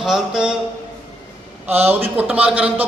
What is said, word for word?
ਹਾਲਤ ਉਹਦੀ ਕੁੱਟਮਾਰ ਕਰਨ ਤੋਂ